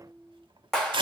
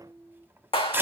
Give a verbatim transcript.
(no speech)